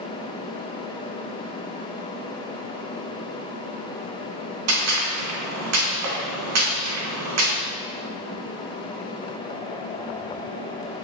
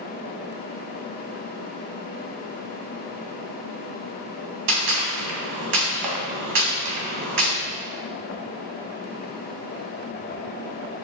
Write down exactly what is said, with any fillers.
(no speech)